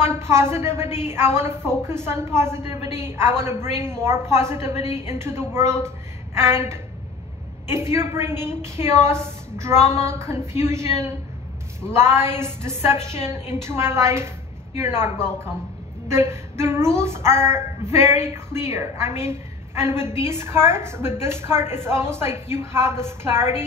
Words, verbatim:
On positivity, I want to focus on positivity. I want to bring more positivity into the world. And if you're bringing chaos, drama, confusion, lies, deception into my life, you're not welcome. The, the rules are very clear. I mean, and with these cards, with this card, it's almost like you have this clarity.